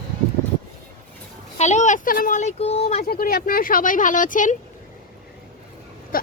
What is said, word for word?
Hello, আসসালামু আলাইকুম। আশা করি আপনারা সবাই ভালো আছেন। তো